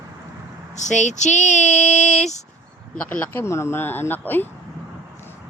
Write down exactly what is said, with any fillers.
Say cheese! Laki-laki mo naman ang anak ko eh.